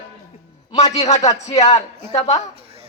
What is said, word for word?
মাটি ঘাটার চেয়ার ইতাবা